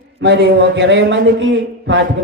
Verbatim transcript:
మరి ఒక ఇరవై మందికి పాతిక